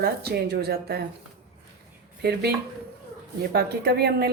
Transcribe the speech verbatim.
थोड़ा चेंज हो जाता है। फिर भी ये बाकी का भी हमने